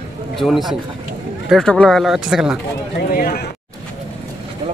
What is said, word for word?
Johnny Singh. Best of luck, अच्छे से खेलना।